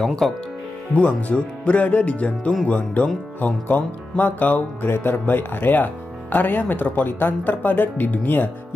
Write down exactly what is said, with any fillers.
Tiongkok. Guangzhou berada di jantung Guangdong, Hong Kong, Macau, Greater Bay Area, area metropolitan terpadat di dunia